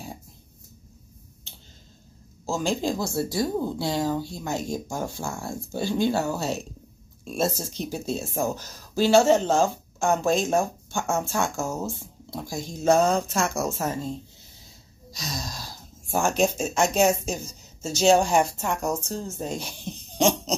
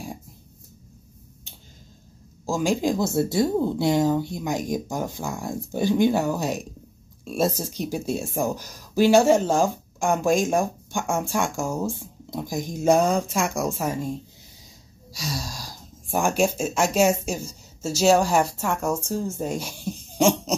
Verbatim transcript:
Or maybe it was a dude now. He might get butterflies. But, you know, hey, let's just keep it there. So, we know that love, um, Wade loved um, tacos. Okay, he loved tacos, honey. So, I guess, I guess if the jail have Taco Tuesday...